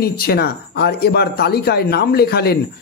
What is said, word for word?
নিচ্ছে না আর এবার তালিকায় নাম লেখালেন